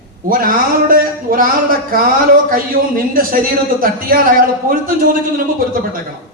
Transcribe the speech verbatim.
ഒരാളുടെ ഒരാളുടെ കാലോ കയ്യോ നിന്റെ ശരീരത്തിൽ തട്ടിയാൽ അയാൾ പൊരുത്തം ചോദിക്കുന്നതിന് മുമ്പ് പൊരുത്തപ്പെട്ടേക്കണം.